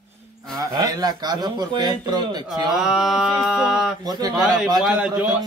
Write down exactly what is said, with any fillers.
Ah, ¿Ah? En la casa, ¿por qué es protección? Ah, porque Carapacho es protección.